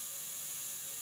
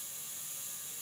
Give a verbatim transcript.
(no speech)